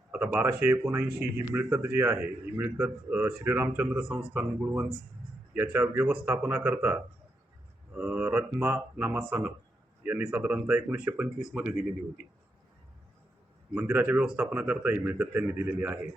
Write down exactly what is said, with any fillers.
आता बाराशे एकोणऐंशी ही मिळकत जी आहे ही मिळकत श्रीरामचंद्र संस्थान गुळवंच याच्या व्यवस्थापनाकरता रत्मा नामासानप यांनी साधारणतः एकोणीसशे पंचवीसमध्ये दिलेली होती. मंदिराच्या व्यवस्थापनाकरता ही मिळकत त्यांनी दिलेली आहे.